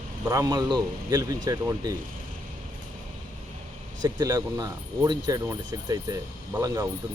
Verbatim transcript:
బ్రాహ్మణులు గెలిపించేటువంటి శక్తి లేకున్నా ఓడించేటువంటి శక్తి అయితే బలంగా ఉంటుంది.